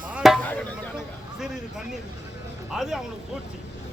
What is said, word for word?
சிறிது தண்ணீர் அது அவனுக்கு பூச்சி